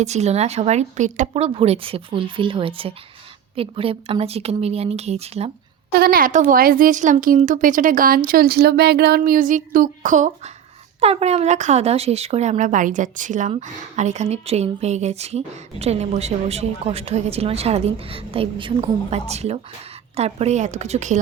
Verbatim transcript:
ছিল না, সবারই পেটটা পুরো ভরেছে, ফুলফিল হয়েছে, পেট ভরে আমরা চিকেন বিরিয়ানি খেয়েছিলাম। তো এখানে এত ভয়েস দিয়েছিলাম কিন্তু পেছনে গান চলছিল, ব্যাকগ্রাউন্ড মিউজিক, দুঃখ। তারপরে আমরা খাওয়া দাওয়া শেষ করে আমরা বাড়ি যাচ্ছিলাম, আর এখানে ট্রেন পেয়ে গেছি। ট্রেনে বসে বসে কষ্ট হয়ে গেছিলো, মানে সারাদিন, তাই ভীষণ ঘুম পাচ্ছিলো। তারপরে এত কিছু খেলাম।